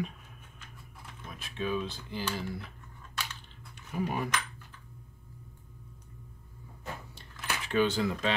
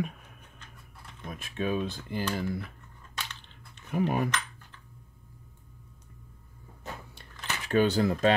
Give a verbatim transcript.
which goes in, come on, which goes in the back.